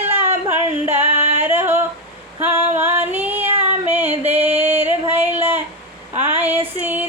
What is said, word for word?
भंडार हो हवनिया में देर भइल आए श्री